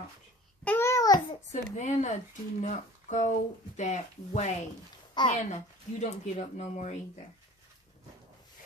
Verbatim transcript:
And where was it? Savannah, do not go that way. Oh. Hannah, you don't get up no more either.